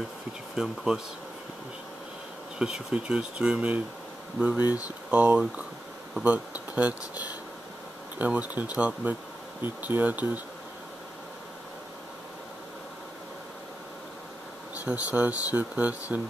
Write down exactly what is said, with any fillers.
feature film plus special features, three movies, all about the pets. Animals can talk, make theaters. Exercise to pets and